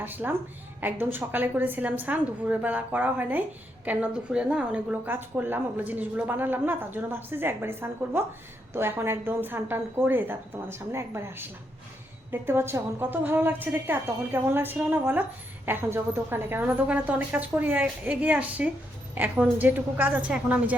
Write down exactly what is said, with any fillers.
আসলাম একদম সকালে করেছিলাম স্নান, দুপুরের বেলা করা হয় নাই কেন দুপুরে না অনেকগুলো কাজ করলাম, ওগুলো জিনিসগুলো বানালাম না, তার জন্য ভাবছি যে একবারে স্নান করব। তো এখন একদম স্নান টান করে তারপর তোমাদের সামনে একবারে আসলাম। দেখতে পাচ্ছ এখন কত ভালো লাগছে দেখতে, আর তখন কেমন লাগছিল না বলো? এখন যাবো দোকানে, কেননা দোকানে তো অনেক কাজ করি এগিয়ে আসছি, এখন যেটুকু কাজ আছে এখন আমি